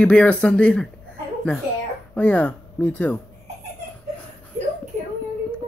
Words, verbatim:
You bear a Sunday? I don't no. care. Oh yeah, me too.